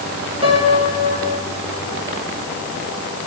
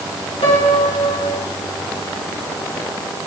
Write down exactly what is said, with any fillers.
(no speech)